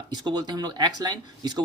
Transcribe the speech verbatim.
इसको बोलते हैं हम लोग एक्स लाइन, इसको